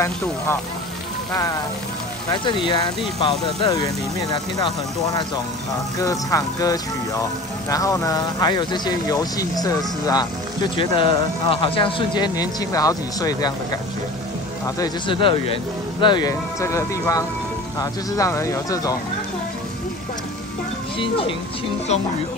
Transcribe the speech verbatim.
三度哈。那来这里啊，力宝的乐园里面呢，听到很多那种呃歌唱歌曲哦，然后呢，还有这些游戏设施啊，就觉得啊、呃，好像瞬间年轻了好几岁这样的感觉啊。这就是乐园，乐园这个地方啊，就是让人有这种心情轻松愉快。